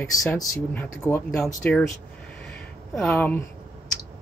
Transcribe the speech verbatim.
Makes sense. You wouldn't have to go up and downstairs. Um,